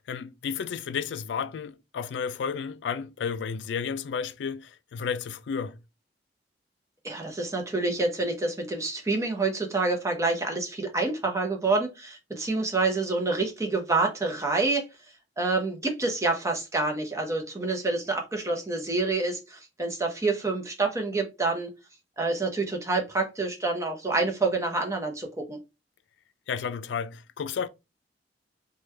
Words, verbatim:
Ähm, wie fühlt sich für dich das Warten auf neue Folgen an, bei irgendwelchen Serien zum Beispiel, im Vergleich zu früher? Ja, das ist natürlich jetzt, wenn ich das mit dem Streaming heutzutage vergleiche, alles viel einfacher geworden, beziehungsweise so 'ne richtige Warterei, ähm, gibt es ja fast gar nicht. Also, zumindest wenn es 'ne abgeschlossene Serie ist. Wenn's da vier, fünf Staffeln gibt, dann, äh, ist natürlich total praktisch, dann auch so eine Folge nach der anderen anzugucken. Ja klar, total. Guckst du ak